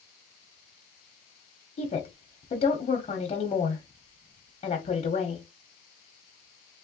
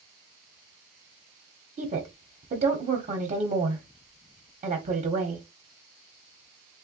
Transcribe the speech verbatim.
Keep it, but don't work on it any more. And I put it away.